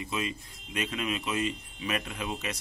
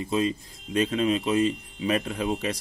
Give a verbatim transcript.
कोई देखने में कोई मैटर है वो कैसा